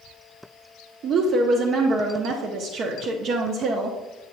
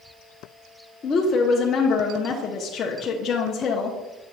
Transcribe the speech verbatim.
Luther was a member of the Methodist Church at Jones Hill.